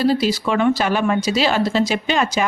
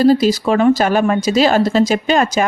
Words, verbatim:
తీసుకోవడం చాలా మంచిది. అందుకని చెప్పి ఆ చేప